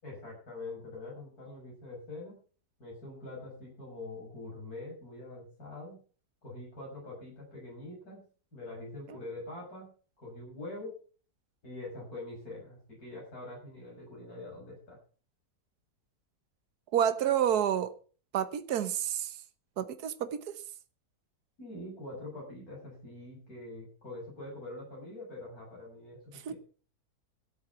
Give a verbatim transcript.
Exactamente, te voy a contar lo que hice de cena. Me hice un plato así como gourmet, muy avanzado. Cogí cuatro papitas pequeñitas, me las hice en puré de papa, cogí un huevo y esa fue mi cena. Así que ya sabrás mi nivel de culinaria dónde está. Cuatro papitas. Papitas, papitas. Y cuatro papitas así que con eso puede comer una familia, pero ajá, para mí es suficiente.